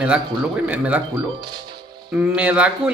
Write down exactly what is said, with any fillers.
Me da culo, güey, me, me da culo. Me da culo.